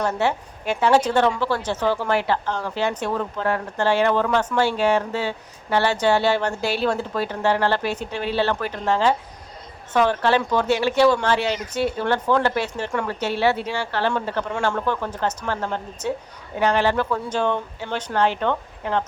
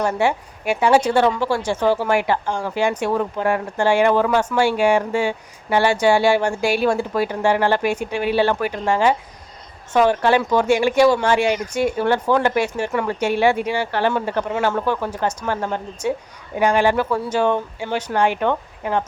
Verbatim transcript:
வந்தேன். என் தங்கச்சிக்கு தான் ரொம்ப கொஞ்சம் சோகமாயிட்டா. அவங்க ஃபியான்சி ஊருக்கு போகிறான்றதுனால. ஏன்னா ஒரு மாதமாக இங்கே இருந்து நல்லா ஜாலியாக வந்து டெய்லி வந்துட்டு போயிட்டு இருந்தார். நல்லா பேசிட்டு வெளியிலலாம் போயிட்டு இருந்தாங்க. ஸோ அவர் கிளம்பி போகிறது எங்களுக்கே ஒரு மாதிரி ஆகிடுச்சு. இவ்வளோ ஃபோனில் பேசின வரைக்கும் நம்மளுக்கு தெரியல. திடீர்னு கிளம்புறதுக்கப்புறமா நம்மளுக்கும் கொஞ்சம் கஷ்டமாக இருந்த மாதிரி இருந்துச்சு. நாங்கள் எல்லாருமே கொஞ்சம் எமோஷனல் ஆகிட்டோம். எங்கள்